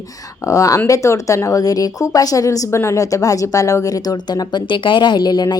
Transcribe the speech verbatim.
आंबे तोडताना वगैरे खूप अशा रील्स बनवल्या होत्या भाजीपाला वगैरे तोडताना, पण ते काही राहिलेले नाही.